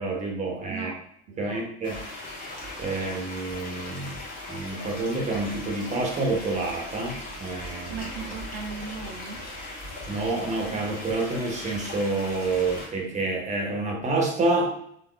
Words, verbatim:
Allora, tipo, eh, No. sicuramente ehm, qualcosa che è un tipo di pasta rotolata, Ma eh, con carne di uovo? no, no, che è rotolata nel senso che, che è una pasta